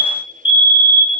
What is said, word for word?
(no speech)